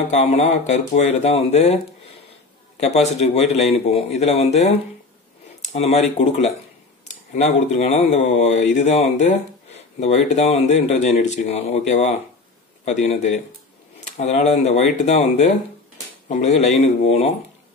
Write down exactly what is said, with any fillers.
காமனா கருப்பு வயர் தான் வந்து கெப்பாசிட்டருக்கு போயிட்டு லைன் போவோம். இதில் வந்து அந்த மாதிரி கொடுக்கல. என்ன கொடுத்துருக்காங்கன்னா இந்த இதுதான் வந்து இந்த ஒயிட்டு தான் வந்து இன்டர்ஜெயின் அடிச்சிருக்காங்க. ஓகேவா, பார்த்தீங்கன்னா தெரியும். அதனால் இந்த ஒயிட்டு தான் வந்து நம்மளுக்கு லைனுக்கு போகணும்.